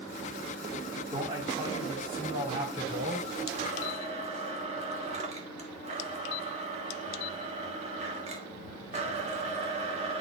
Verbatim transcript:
Don't I tell you what soon I'll have to go?